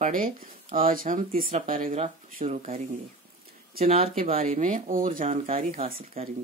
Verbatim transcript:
पढ़े। आज हम तीसरा पैराग्राफ शुरू करेंगे। चिनार के बारे में और जानकारी हासिल करेंगे।